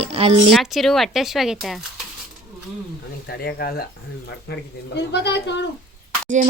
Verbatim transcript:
ಅಲ್ಲಿ ಯಾಕ್ಚಿರು ಹೊಟ್ಟೆ ಹಶ್ವಾಗೈತಾ